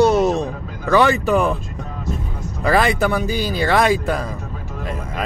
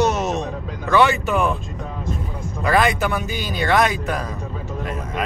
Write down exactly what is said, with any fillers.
Roito, Raita Mandini, Raita.